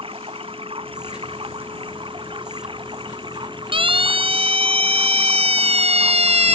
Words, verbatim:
(no speech)